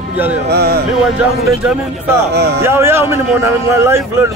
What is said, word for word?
Yo, me want Jungle Benjamin, sir. Yo, yo, me want to live learn.